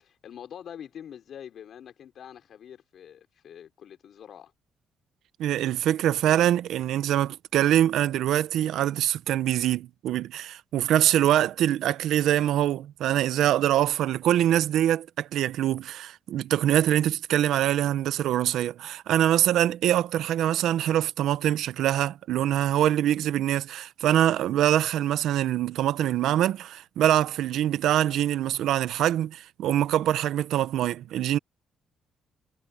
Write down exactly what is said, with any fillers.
الموضوع ده بيتم ازاي بما انك انت يعني خبير في في كلية الزراعة؟ الفكرة فعلا إن أنت زي ما بتتكلم، أنا دلوقتي عدد السكان بيزيد وبي... وفي نفس الوقت الأكل زي ما هو، فأنا إزاي أقدر أوفر لكل الناس ديت أكل ياكلوه بالتقنيات اللي أنت بتتكلم عليها اللي هي الهندسة الوراثية. أنا مثلا إيه أكتر حاجة مثلا حلوة في الطماطم؟ شكلها لونها هو اللي بيجذب الناس. فأنا بدخل مثلا الطماطم المعمل، بلعب في الجين بتاع الجين المسؤول عن الحجم، بقوم مكبر حجم الطماطماية. الجين